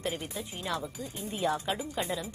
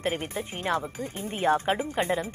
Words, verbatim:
தெரிவித்த சீனாவுக்கு இந்தியா கடும் கண்டனம்